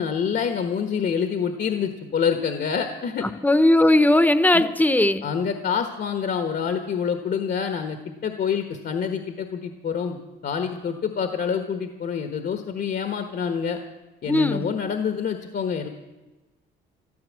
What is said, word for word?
நல்லா எங்க மூஞ்சியில எழுதி ஒட்டியிருந்துச்சு போல இருக்குங்க. ஐய்யய்யோ! என்ன ஆச்சு? அங்க காசு வாங்குறான். ஒரு ஆளுக்கு இவ்வளோ குடுங்க. நாங்க கிட்ட கோயிலுக்கு சன்னதி கிட்ட கூட்டிட்டு போறோம். காளிக்கு தொட்டு பார்க்குற அளவுக்கு கூட்டிட்டு போறோம். ஏதேதோ சொல்லி ஏமாத்துனானுங்க. ம். என்னென்னவோ நடந்ததுன்னு வச்சுக்கோங்க. எனக்கு